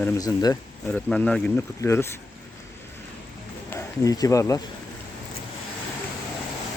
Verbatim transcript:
Öğretmenlerimizin de Öğretmenler Günü'nü kutluyoruz. İyi ki varlar.